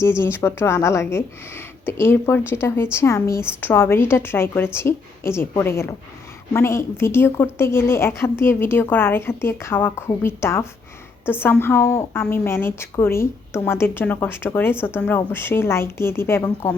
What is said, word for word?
যে জিনিসপত্র আনা লাগে। তো এরপর যেটা হয়েছে আমি স্ট্রবেরিটা ট্রাই করেছি, এই যে পড়ে গেল। মানে ভিডিও করতে গেলে এক হাত দিয়ে ভিডিও করা আরেক হাত দিয়ে খাওয়া খুবই টাফ। তো সামহাও আমি ম্যানেজ করি তোমাদের জন্য কষ্ট করে। সো তোমরা অবশ্যই লাইক দিয়ে দিবে এবং কমেন্ট